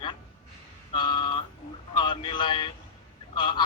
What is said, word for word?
uh, uh, nilai uh,